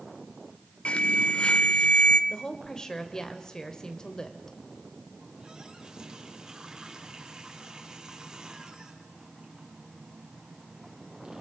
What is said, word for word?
The whole pressure of the atmosphere seemed to lift.